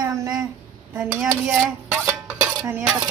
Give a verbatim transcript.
हमने धनिया लिया है, धनिया